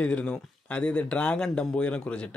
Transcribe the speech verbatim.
ചെയ്തിരുന്നു. അതായത് ഡ്രാഗൺ ഡംബോയറിനെ കുറിച്ചിട്ട്.